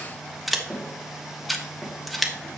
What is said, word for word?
(no speech)